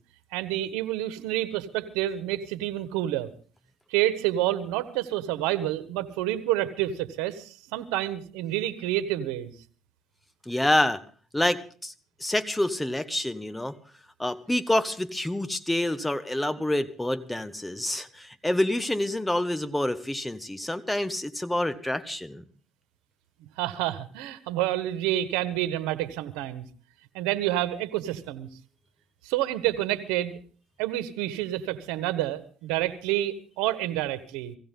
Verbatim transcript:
And the evolutionary perspective makes it even cooler. Traits evolve not just for survival, but for reproductive success, sometimes in really creative ways. Yeah, like s- sexual selection, you know. Uh, peacocks with huge tails or elaborate bird dances. Evolution isn't always about efficiency, sometimes it's about attraction. Biology can be dramatic sometimes. And then you have ecosystems. So interconnected, every species affects another directly or indirectly.